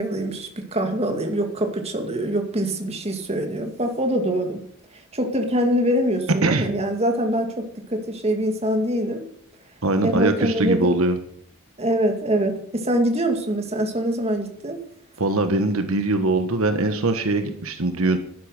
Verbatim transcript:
Buradaymış, bir kahve alayım, yok kapı çalıyor, yok birisi bir şey söylüyor. Bak o da doğru. Çok da kendini veremiyorsun değil mi? Yani zaten ben çok dikkati şey bir insan değilim. Aynen Yaparken ayaküstü gibi böyle oluyor. evet, evet. E sen gidiyor musun mesela? En son ne zaman gittin? Valla benim de bir yıl oldu. Ben en son şeye gitmiştim düğün.